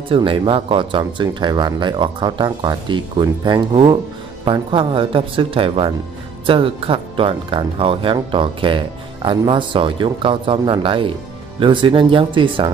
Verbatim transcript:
จึงไหนมากก่อจอมจึงไต้หวันไล่ออกเข้าตั้งกว่าตีกุนแพงหูปานขว้างเฮาดับซึกไต้หวันเจอคักตอนการเฮาแห้งต่อแข่อันมาสอยยงเก้าจอมนั่นไล่หรือสินั้นยังจีสัง